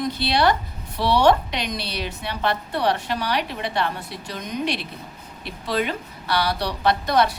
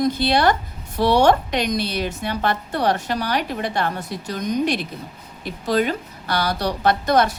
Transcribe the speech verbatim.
Here for ten years. ഞാൻ പത്ത് വർഷമായിട്ട് ഇവിടെ താമസിച്ചുകൊണ്ടിരിക്കുന്നു. ഇപ്പോഴും പത്ത് വർഷം